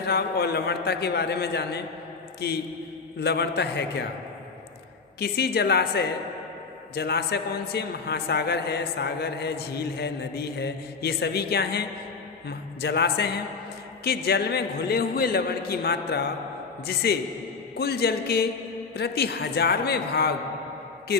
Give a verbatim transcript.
ठहराव और लवणता के बारे में जानें कि लवणता है क्या। किसी जलाशय जलाशय कौन से? महासागर है, सागर है, झील है, नदी है, ये सभी क्या हैं? जलाशय हैं। कि जल में घुले हुए लवण की मात्रा जिसे कुल जल के प्रति हजारवें भाग के